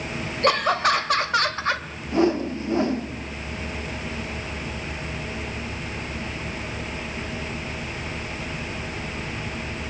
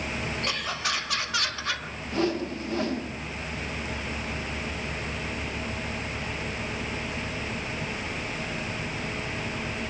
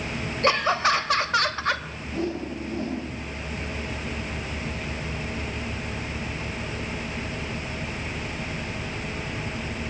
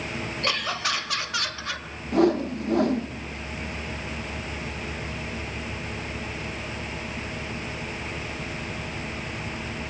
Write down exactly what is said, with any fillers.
(no speech)